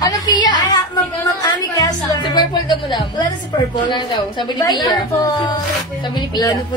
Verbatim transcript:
Ano, Pia? Ma'am-Ami Kessler. Si Purple daw mo lang. Wala na si Purple. Wala daw. Sabi ni Pia. Sabi ni Pia.